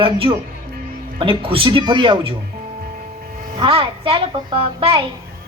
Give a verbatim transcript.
રાખજો અને ખુશીથી ફરી આવજો. હા ચાલો પપ્પા, બાય.